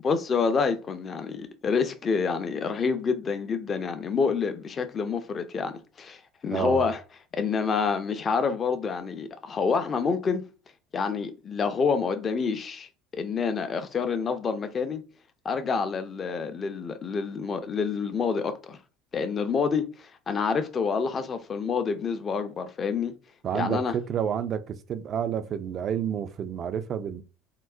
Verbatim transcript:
بص، هو ده هيكون يعني ريسك يعني رهيب جدا جدا، يعني مقلق بشكل مفرط يعني. ان اه. هو انما مش عارف برضه يعني، هو احنا ممكن يعني لو هو ما قداميش ان انا اختيار ان افضل مكاني، ارجع لل... لل... للم... للماضي اكتر. لان الماضي انا عرفت هو إيه اللي حصل في الماضي بنسبة اكبر، فاهمني؟ يعني فعندك انا فكرة وعندك ستيب أعلى في العلم وفي المعرفة